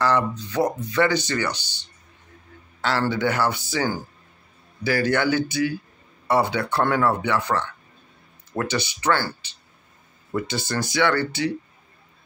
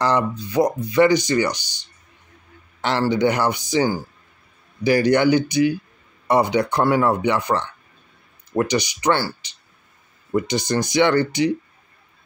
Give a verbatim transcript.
are very serious, and they have seen the reality of the coming of Biafra with a strength, with a sincerity,